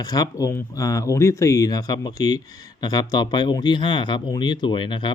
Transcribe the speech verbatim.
นะครับองค์อ่าองค์ที่สี่นะครับเมื่อกี้นะครับต่อไปองค์ที่ห้าครับองค์นี้สวยนะครับ